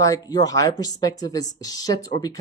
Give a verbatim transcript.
like your higher perspective is shit or because